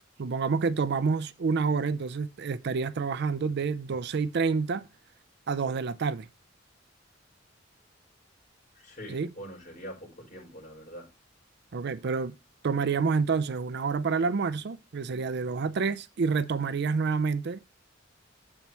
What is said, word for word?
Supongamos que tomamos una hora, entonces estarías trabajando de doce y treinta a dos de la tarde, Sí, ¿sí? bueno, sería poco tiempo, la verdad. Ok, pero tomaríamos entonces una hora para el almuerzo, que sería de dos a tres y retomarías nuevamente